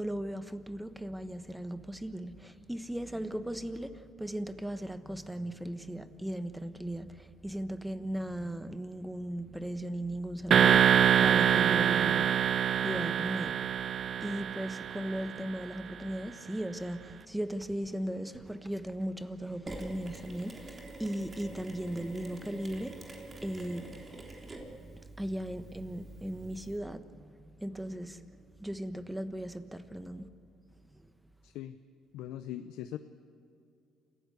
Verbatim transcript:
lo veo a futuro que vaya a ser algo posible. Y si es algo posible, pues siento que va a ser a costa de mi felicidad y de mi tranquilidad. Y siento que nada, ningún precio ni ningún salario y pues con lo del tema de las oportunidades, sí, o sea, si yo te estoy diciendo eso es porque yo tengo muchas otras oportunidades también. Y, y también del mismo calibre eh, allá en, en, en mi ciudad. Entonces yo siento que las voy a aceptar, Fernando. Sí, bueno, sí, sí eso